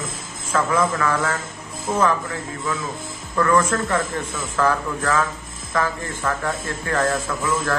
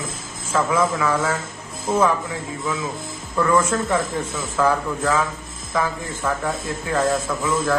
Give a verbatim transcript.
सफला बना लैन, वो अपने जीवन को रोशन करके संसार को जान, ताकि साडा इत्थे आया सफल हो जाए।